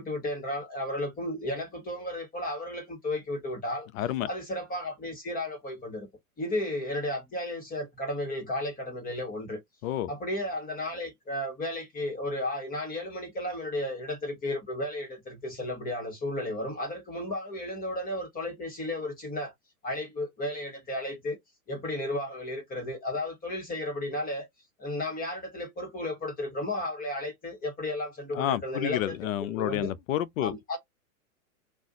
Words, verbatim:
விட்டு விட்டு என்றால் அவர்களுக்கும் எனக்கு துவங்குவதை போல அவர்களுக்கும் துவக்கி விட்டு விட்டால் அருமை. அது சிறப்பாக அப்படியே சீராக போய் கொண்டிருக்கும். இது என்னுடைய அத்தியாவசிய கடமைகள், காலை கடமைகளிலே ஒன்று. ஓ! அப்படியே அந்த நாளை அ வேலைக்கு ஒரு ஆ நான் ஏழு மணிக்கெல்லாம் என்னுடைய இடத்திற்கு இருப்பு வேலை இடத்திற்கு செல்லப்படியான சூழ்நிலை வரும். அதற்கு முன்பாகவே எழுந்தவுடனே ஒரு தொலைபேசியிலே ஒரு சின்ன அழைப்பு, வேலையிடத்தை அழைத்து எப்படி நிர்வாகங்கள் இருக்கிறது. அதாவது தொழில் செய்கிறபடினாலே நாம் யாரிடத்திலே பொறுப்புகள் ஒப்படைத்திருக்கிறோமோ அவர்களை அழைத்து எப்படியெல்லாம் சென்று ஆ கொண்டிருக்கிறது புரிகிறது. அ நிலவரத்தை உங்களுடைய அந்த பொறுப்பு ஆம்.